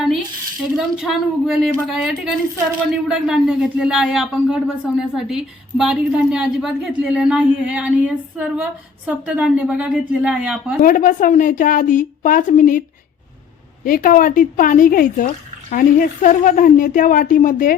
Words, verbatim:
आणि एकदम छान उगवेले बघा। या ठिकाणी सर्व निवडक धान्य घेतलेलं आहे आपण घट बसवण्यासाठी, बारीक धान्य अजिबात घेतलेलं नाही आहे। आणि हे सर्व सप्तधान्य बघा घेतलेलं आहे आपण। घट बसवण्याच्या आधी पाच मिनिट एका वाटीत पाणी घ्यायचं आणि हे सर्व धान्य त्या वाटीमध्ये